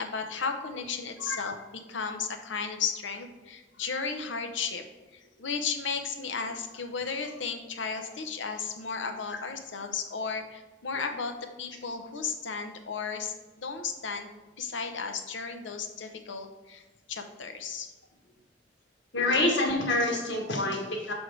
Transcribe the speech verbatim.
about how connection itself becomes a kind of strength during hardship, which makes me ask you whether you think trials teach us more about ourselves or more about the people who stand or s- don't stand beside us during those difficult chapters. You raise an interesting point because